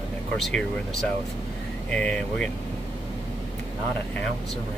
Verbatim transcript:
And of course here we're in the south, and we're getting not an ounce of rain.